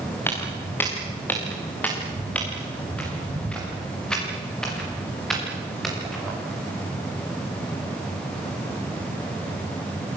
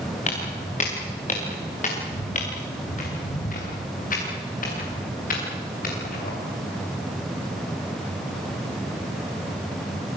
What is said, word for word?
(no speech)